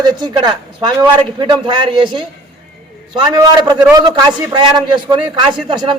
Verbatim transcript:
తెచ్చి ఇక్కడ స్వామివారికి పీఠం తయారు చేసి స్వామివారు ప్రతిరోజు కాశీ ప్రయాణం చేసుకొని కాశీ దర్శనం